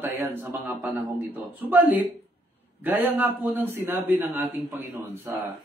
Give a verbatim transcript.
kamatayan sa mga panahong ito. Subalit, gaya nga po ng sinabi ng ating Panginoon sa